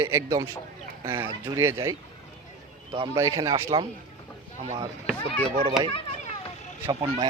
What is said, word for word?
একদম জুড়িয়ে যায়। তো আমরা এখানে আসলাম, আমার সদ্য বড় ভাই স্বপন ভাই